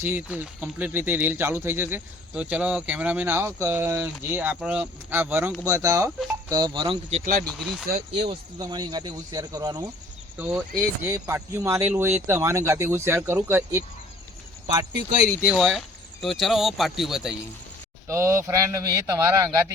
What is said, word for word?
Complete રીતે rail ચાલુ થઈ જશે. તો ચલો કેમેરામેન આવો કે જે આપણો આ વળાંક બતાવો કે વળાંક કેટલા ડિગ્રી છે એ વસ્તુ તમારી ગાતે હું શેર કરવાનું. તો એ જે પાટિયું મારેલું હોય એ તમારે ગાતે હું શેર કરું કે એ પાટિયું કઈ રીતે હોય. તો ચલો પાટિયું બતાવીએ. તો ફ્રેન્ડ એ તમારા અંગાથી